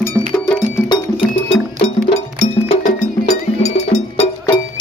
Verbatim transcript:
(no speech)